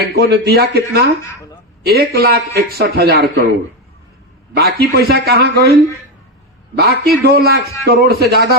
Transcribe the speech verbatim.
बैंकों ने दिया कितना, एक लाख इकसठ हजार करोड़। बाकी पैसा कहाँ गई, बाकी दो लाख करोड़ से ज्यादा